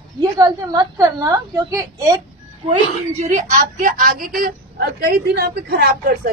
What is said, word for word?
ये गलती मत करना, क्योंकि एक कोई इंजरी आपके आगे के कई दिन आपके खराब कर सकती है।